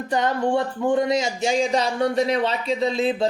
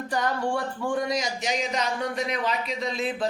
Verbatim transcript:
ಮೂವತ್ತ್ ಮೂರನೇ ಅಧ್ಯಾಯದ ಹನ್ನೊಂದನೇ ವಾಕ್ಯದಲ್ಲಿ